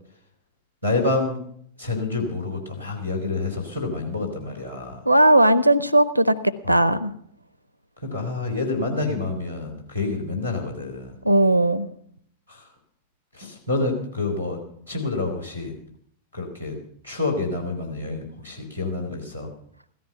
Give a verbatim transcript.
날밤 새는 줄 모르고 또 막 이야기를 해서 술을 많이 먹었단 말이야. 와, 완전 추억 돋았겠다. 어. 그러니까 아, 얘들 만나기만 하면 그 얘기를 맨날 하거든. 어, 너는 그 뭐 친구들하고 혹시 그렇게 추억에 남을 만한 여행 혹시 기억나는 거 있어?